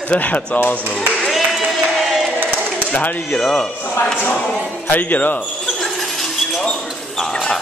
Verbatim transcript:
That's awesome. Now how do you get up? How do you get up? Ah.